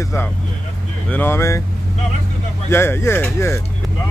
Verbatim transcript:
It's out. You know what I mean? No, that's good enough right Yeah, yeah, yeah, yeah.